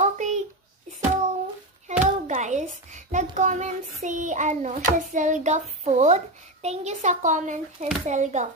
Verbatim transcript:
Okay, so, hello guys. Nag-comment si, ano, Heselga Food. Thank you sa comment, Heselga